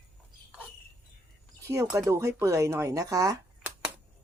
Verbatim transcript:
เคี่ยวกระดูกให้เปื่อยหน่อยนะคะ